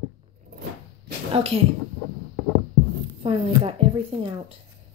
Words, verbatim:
Okay. Finally got everything out.